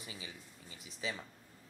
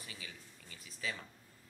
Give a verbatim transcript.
en el, en el sistema.